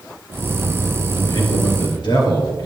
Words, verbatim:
The devil